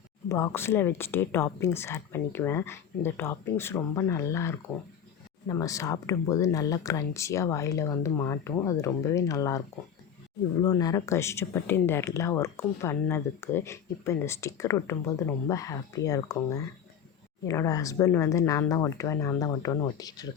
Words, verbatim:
பாக்ஸில் வச்சுட்டே toppings add பண்ணிக்குவேன். இந்த டாப்பிங்ஸ் ரொம்ப நல்லாயிருக்கும். நம்ம சாப்பிடும்போது நல்லா க்ரன்ச்சியாக வாயில் வந்து மாட்டும். அது ரொம்பவே நல்லாயிருக்கும். இவ்வளோ நேரம் கஷ்டப்பட்டு இந்த எல்லா ஒர்க்கும் பண்ணதுக்கு இப்போ இந்த ஸ்டிக்கர் ஒட்டும்போது ரொம்ப ஹாப்பியாக இருக்குங்க. என்னோடய ஹஸ்பண்ட் வந்து நான் தான் ஒட்டுவேன் நான் தான் ஒட்டுவேன்னு ஒட்டிகிட்டு இருக்கேன்.